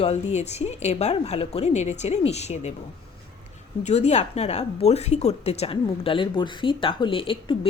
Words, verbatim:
জল দিয়েছি। এবার ভালো করে নেড়েচেড়ে মিশিয়ে দেব। যদি আপনারা বরফি করতে চান, মুগ ডালের বরফি, তাহলে একটু